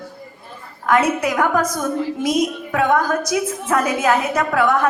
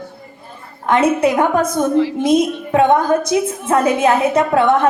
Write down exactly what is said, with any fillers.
आणि तेव्हापासून मी प्रवाहाचीच झालेली आहे. त्या प्रवाहात